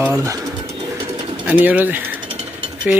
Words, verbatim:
अनि एउटा फेरि